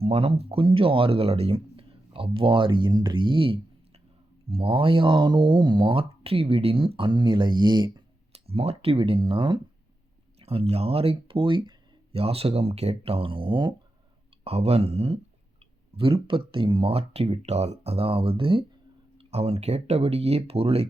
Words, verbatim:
மனம் கொஞ்சம் ஆறுதல் அடையும். அவ்வாறு இன்றி மாயானோ மாற்றிவிடின் அந்நிலையே. மாற்றிவிடின்னா அவன் யாரை போய் யாசகம் கேட்டானோ அவன் விருப்பத்தை மாற்றிவிட்டால், அதாவது அவன் கேட்டபடியே பொருளை